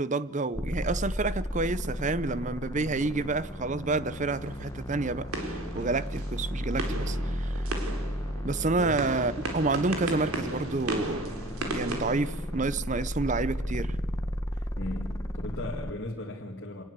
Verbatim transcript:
ضجة، وهي اصلا الفرقة كانت كويسة فاهم. لما مبابي هيجي بقى فخلاص بقى، ده الفرقة هتروح في حتة تانية بقى. وجالاكتيكوس مش جالاكتيكوس. بس انا هم عندهم كذا مركز برضو يعني ضعيف، ناقص ناقصهم لعيبة كتير. مم. طب انت بالنسبه اللي احنا بنتكلم